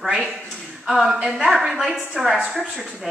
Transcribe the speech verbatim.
right? Um, and that relates to our scripture today.